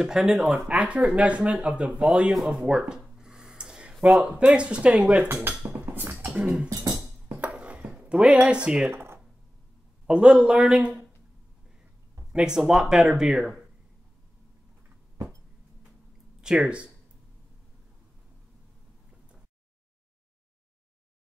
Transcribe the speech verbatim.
dependent on accurate measurement of the volume of wort. Well, thanks for staying with me. The way I see it, a little learning makes a lot better beer. Cheers.